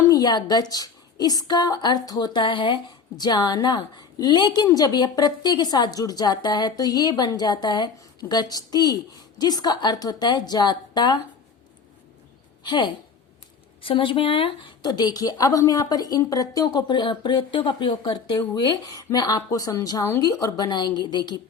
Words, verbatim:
गम या गच्छ इसका अर्थ होता है जाना, लेकिन जब यह प्रत्यय के साथ जुड़ जाता है तो ये बन जाता है गच्छति, जिसका अर्थ होता है जाता है। समझ में आया? तो देखिए अब हम यहाँ पर इन प्रत्ययों को प्रत्ययों का प्रयोग करते हुए मैं आपको समझाऊंगी और बनाएंगे। देखिए